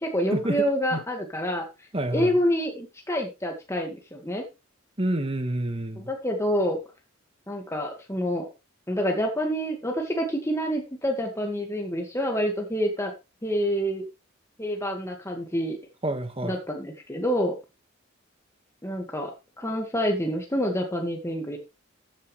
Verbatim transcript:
結構抑揚があるからはい、はい、英語に近いっちゃ近いんですよね。うんうんうん、だけどなんかそのだからジャパニーズ私が聞き慣れてたジャパニーズ・イングリッシュは割と平た平平凡な感じだったんですけど、はいはい、なんか関西人の人のジャパニーズ・イングリッ